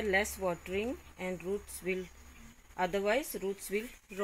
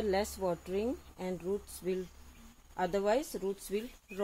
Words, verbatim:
less watering and roots will otherwise roots will rot.